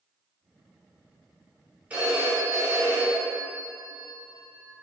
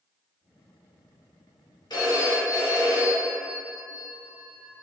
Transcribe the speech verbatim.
(no speech)